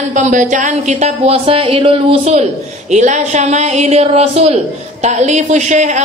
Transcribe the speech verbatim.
Pembacaan kitab Wasailul Wusul ila Syamailir Rasul, Ta'lifu Syekh